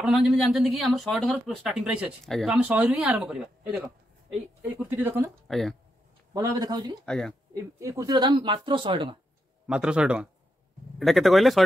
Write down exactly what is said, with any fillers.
आपण जेमि जानचंदी कि हमर सौ टका स्टार्टिंग प्राइस अछि तो हम सौ रु ही आरंभ करबा ए देखो ए ए कुर्ती देखो ना आज्ञा बोला भाबे देखाउ छी आज्ञा ए कुर्ती रो दाम मात्र सौ टका मात्र सौ टका एटा केते कहले